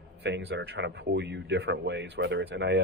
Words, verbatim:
things that are trying to pull you different ways, whether it's N I L,